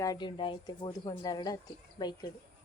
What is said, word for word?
ಗಾಡಿ ಉಂಡು ಐತೆ ಬೋದು ಕೊಂದಾರಡ ಅತ್ತಿ ಬೈಕ್